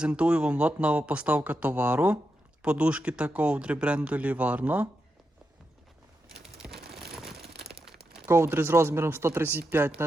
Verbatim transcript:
Презентую вам лот, нова поставка товару. Подушки та ковдри бренду Livarno. Ковдри з розміром сто тридцять п'ять на